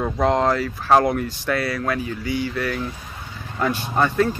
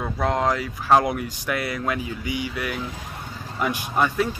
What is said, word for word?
arrive, how long are you staying, when are you leaving? And I think